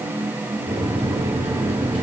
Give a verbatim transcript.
(no speech)